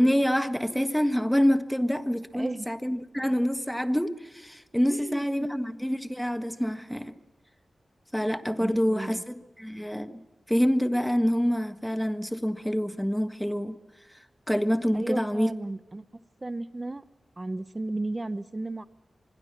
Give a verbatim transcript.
هي واحدة أساسا عقبال ما بتبدأ بتكون ايه. ساعتين مثلا ونص عدوا. النص ساعة دي بقى ما عنديش كده أقعد أسمعها يعني. فلا برضو مم. حسيت، آه، فهمت بقى إن هما فعلا صوتهم حلو وفنهم حلو، كلماتهم كده ايوه عميقة. فعلا، انا حاسه ان احنا عند سن بنيجي عند سن